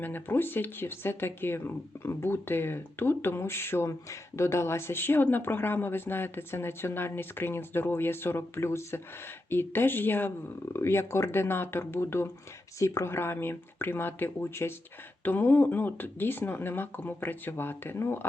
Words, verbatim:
Мене просять все-таки бути тут, тому що додалася ще одна програма, ви знаєте, це національний скринінг здоров'я сорок плюс. І теж я, як координатор, буду в цій програмі приймати участь. Тому ну, дійсно нема кому працювати. Ну,